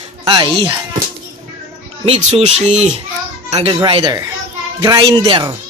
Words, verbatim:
ay Mitsubishi ang grinder. Grinder.